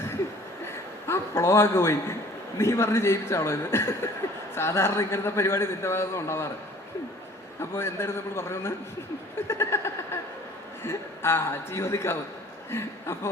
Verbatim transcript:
ആ ഫ്ലോക്ക് പോയി. നീ പറഞ്ഞ് ജയിപ്പിച്ചാണോ ഇത്? സാധാരണ ഇങ്ങനത്തെ പരിപാടി നിന്റെ ഭാഗത്തുനിന്ന് ഉണ്ടാവാറ്. അപ്പോൾ എന്തായിരുന്നു നമ്മൾ പറഞ്ഞത്? ആ ചോദിക്കാവ്. അപ്പോൾ